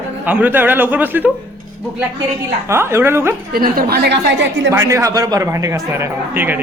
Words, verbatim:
अमृता एवढ्या लवकर बसली तू? भूक लागते रे तिला. हा एवढ्या लवकर? ते नंतर भांडे घासायचे तिला. भांडे हा बरोबर भांडे घासणार आहे. ठीक आहे.